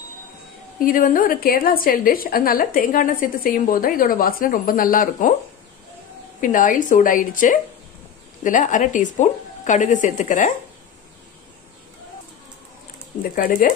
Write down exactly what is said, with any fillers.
இது வந்து ஒரு கேரளா ஸ்டைல் டிஷ். அதனால தேங்காய் எண்ணெய் சேர்த்து செய்யும் போது இதோட வாசனை ரொம்ப நல்லா இருக்கும். இந்த ஆயில் சூடாயிடுச்சு. இதுல அரை டீஸ்பூன் கடுகு சேர்த்துக்கிறேன். இந்த கடுகு